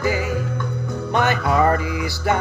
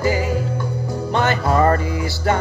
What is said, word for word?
My heart is down.